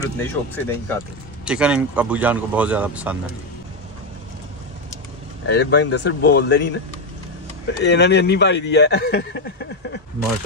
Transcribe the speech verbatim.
उतने शौक से नहीं खाते। चिकन इन अबू जान को बहुत ज़्यादा पसंद है। अरे भाई दस बोल दे नहीं ना, इन्होंने इन्नी पाई दी है।